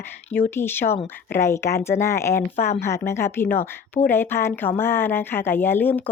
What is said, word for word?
อยู่ที่ช่องไรกาญจนาแอนฟาร์มฮักนะคะพี่น้องผู้ใดผ่านเข้ามานะคะก็อย่าลืม